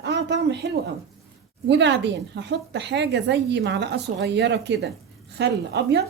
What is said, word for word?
اه طعم حلو قوي. وبعدين هحط حاجه زي معلقه صغيره كده خل ابيض